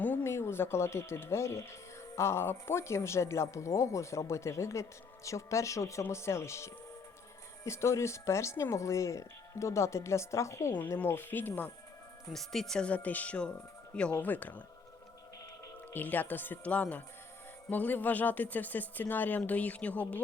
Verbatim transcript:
мумію, заколотити двері, а потім вже для блогу зробити вигляд, що вперше у цьому селищі. Історію з персня могли додати для страху, немов відьма мститься за те, що його викрали. Ілля та Світлана могли вважати це все сценарієм до їхнього блогу,